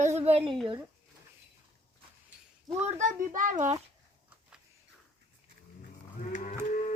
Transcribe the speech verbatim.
Gözü böyle yiyorum. Burada biber var.